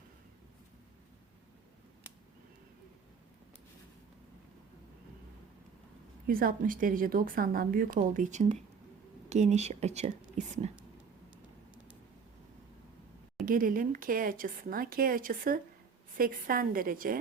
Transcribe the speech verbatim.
yüz altmış derece doksandan büyük olduğu için de geniş açı ismi. Gelelim K açısına. K açısı seksen derece.